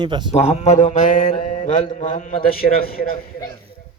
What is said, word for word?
Mohammad Umair वल्द Mohammad Ashraf.